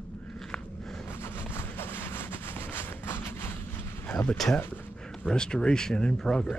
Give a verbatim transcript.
Habitat restoration in progress.